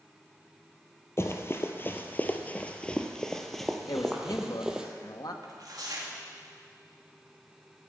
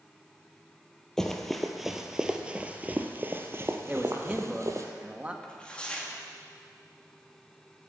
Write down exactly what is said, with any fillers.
It was a handbook and a laptop.